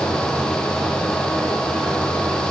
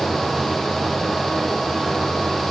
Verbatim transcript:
(no speech)